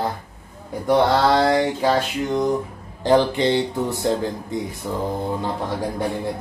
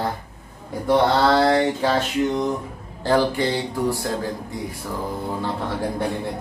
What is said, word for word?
Ito ay Casio L K two seventy. So napakaganda rin ito.